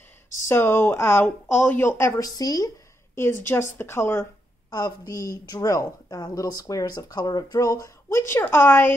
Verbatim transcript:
So uh, all you'll ever see is just the color of the drill, uh, little squares of color of drill, which your eyes